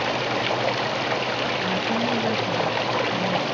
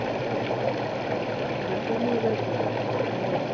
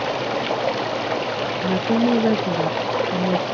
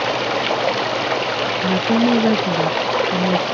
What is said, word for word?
Ntasa neza cyane.